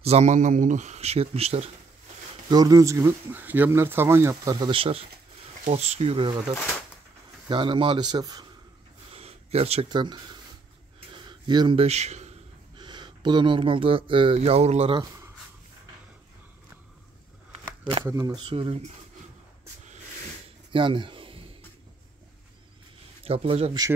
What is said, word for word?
Zamanla bunu şey etmişler. Gördüğünüz gibi yemler tavan yaptı arkadaşlar. otuz iki euroya kadar. Yani maalesef gerçekten yirmi beş. Bu da normalde e, yavrulara efendime söyleyeyim. Yani yapılacak bir şey